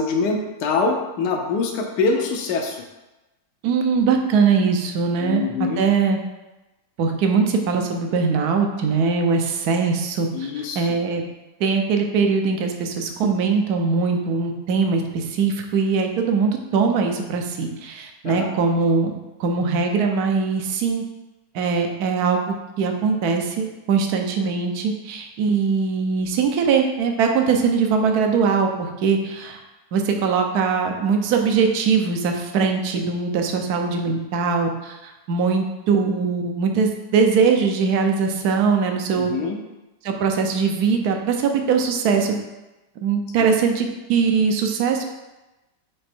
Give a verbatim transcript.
saúde mental na busca pelo sucesso. Hum, bacana isso, né. Uhum. Até porque muito se fala sobre o burnout, né, o excesso, Isso. eh, tem aquele período em que as pessoas comentam muito um tema específico e aí todo mundo toma isso para si, né, Aham. como como regra, mas sim, é é algo que acontece constantemente e sem querer, né, vai acontecendo de forma gradual, porque você coloca muitos objetivos à frente do da sua saúde mental, muito muitos desejos de realização, né, no seu Uhum. seu processo de vida para se obter o sucesso. Interessante que sucesso